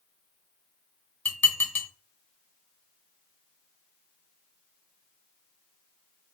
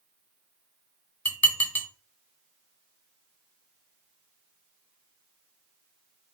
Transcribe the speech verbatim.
(no speech)